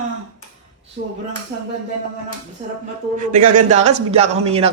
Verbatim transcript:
Sobrang sang ganda ng anak. Masarap matulog. Teka, ganda ka, bigla ka humingi ng